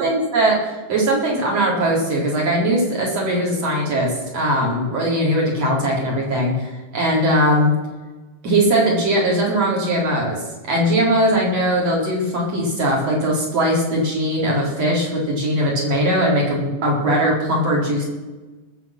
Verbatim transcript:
Things that there's some things I'm not opposed to because like I knew s- as somebody who's a scientist, um, or you know, he went to Caltech and everything, and um, he said that G M, there's nothing wrong with G M Os. And G M Os, I know they'll do funky stuff, like they'll splice the gene of a fish with the gene of a tomato and make a, a redder, plumper, juice.